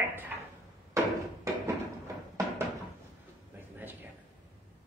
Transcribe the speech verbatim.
Make the magic happen.